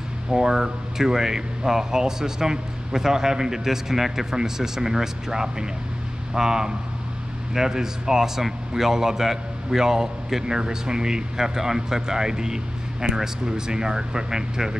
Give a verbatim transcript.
or to a, a hull system without having to disconnect it from the system and risk dropping it. Um, that is awesome. We all love that. We all get nervous when we have to unclip the I D and risk losing our equipment to the